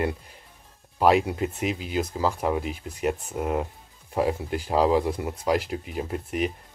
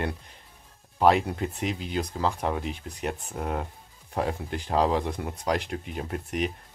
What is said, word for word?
den beiden P C-Videos gemacht habe, die ich bis jetzt äh, veröffentlicht habe. Also es sind nur zwei Stück, die ich am P C